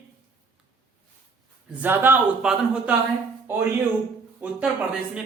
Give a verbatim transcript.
ज्यादा उत्पादन होता है और ये उत्तर प्रदेश में